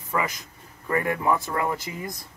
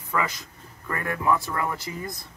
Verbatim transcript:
fresh grated mozzarella cheese.